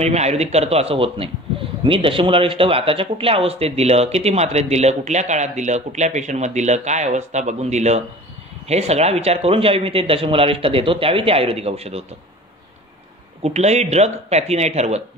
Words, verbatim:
म्हणजे मी आयुर्वेदिक करतो असं होत नाही. मी दशमूलारिष्ट वाताच्या कुठल्या अवस्थेत दिलं, किती मात्रेत दिलं, कुठल्या काळात दिलं, कुठल्या पेशंटमध्ये दिलं, काय अवस्था बघून दिलं, हे सगळा विचार करून ज्यावेळी मी ते दशमूलारिष्ट देतो त्यावेळी ते आयुर्वेदिक औषध होतं. कुठलंही ड्रग पॅथी नाही ठरवत.